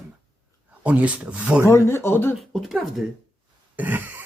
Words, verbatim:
On jest wolny, wolny od, od prawdy.